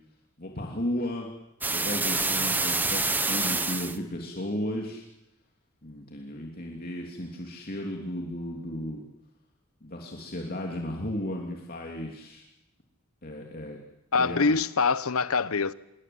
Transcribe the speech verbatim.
Vou pra rua, eu vou ouvir pessoas, entendeu? Entender, sentir o cheiro do, do, do, da sociedade na rua me faz... É, é, abrir é, espaço na cabeça.